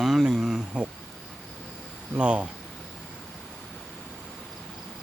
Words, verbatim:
หนึ่งหกรอ